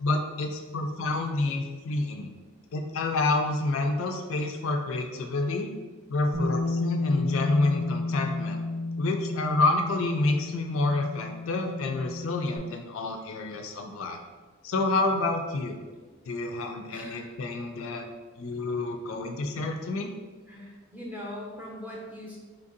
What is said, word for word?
but it's profoundly freeing. It allows mental space for creativity, reflection, and genuine contentment, which ironically makes me more effective and resilient in all areas of life. So, how about you? Do you have anything that you going to share to me? You know, from what you